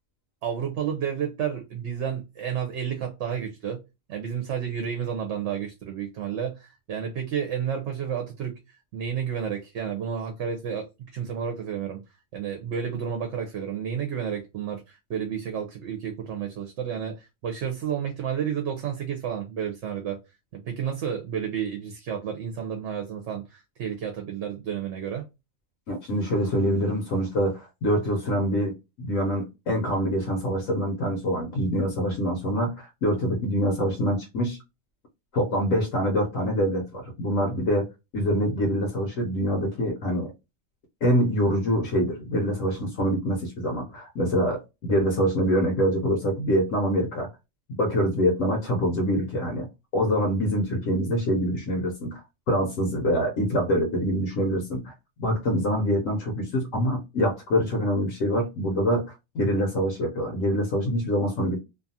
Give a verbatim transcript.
Avrupalı devletler bizden en az elli kat daha güçlü. Yani bizim sadece yüreğimiz onlardan daha güçlüdür büyük ihtimalle. Yani peki Enver Paşa ve Atatürk neyine güvenerek, yani bunu hakaret ve küçümseme olarak da söylemiyorum. Yani böyle bir duruma bakarak söylüyorum. Neyine güvenerek bunlar böyle bir işe kalkışıp ülkeyi kurtarmaya çalıştılar? Yani başarısız olma ihtimalleri yüzde doksan sekiz falan böyle bir senaryoda. Yani peki nasıl böyle bir riske attılar? İnsanların hayatını falan tehlikeye atabildiler dönemine göre? Ya şimdi şöyle söyleyebilirim. Sonuçta dört yıl süren bir dünyanın en kanlı geçen savaşlarından bir tanesi olan İkinci Dünya Savaşı'ndan sonra dört yıllık bir dünya savaşından çıkmış toplam beş tane dört tane devlet var. Bunlar bir de üzerine gerilla savaşı dünyadaki hani en yorucu şeydir. Gerilla savaşının sonu bitmez hiçbir zaman. Mesela gerilla savaşına bir örnek verecek olursak Vietnam, Amerika. Bakıyoruz Vietnam'a çapulcu bir ülke hani. O zaman bizim Türkiye'mizde şey gibi düşünebilirsin. Fransız veya İtilaf devletleri gibi düşünebilirsin. Baktığımız zaman Vietnam çok güçsüz ama yaptıkları çok önemli bir şey var. Burada da gerilla savaşı yapıyorlar. Gerilla savaşının hiçbir zaman sonu bit